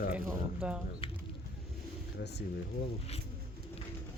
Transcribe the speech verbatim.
Такий голуб, да. Красивий голуб.